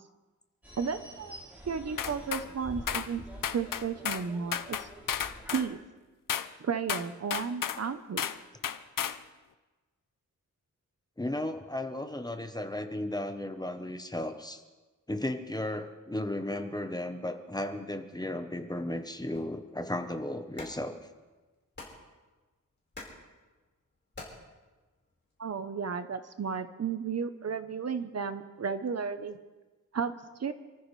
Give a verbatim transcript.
And then your default response isn't frustration anymore, it's peace, prayer, and outreach. You know, I've also noticed that writing down your boundaries helps. You think you're, you'll remember them, but having them clear on paper makes you accountable yourself. Oh, yeah, that's smart. Review, reviewing them regularly helps too.